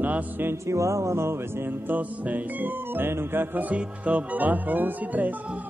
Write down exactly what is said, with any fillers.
Nació en Chihuahua novecientos seis, en un cajoncito bajo un ciprés.